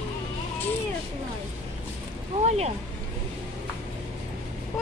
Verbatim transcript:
Isso, Nós. Olha.